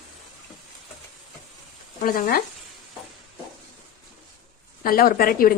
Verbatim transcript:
அவ்வளவுதாங்க. நல்லா ஒரு பெரட்டி விடுங்க.